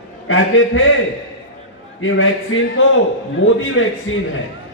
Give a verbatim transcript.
कहते थे कि वैक्सीन तो मोदी वैक्सीन है,